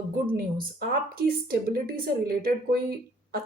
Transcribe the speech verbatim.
good news, आपकी stability से related कोई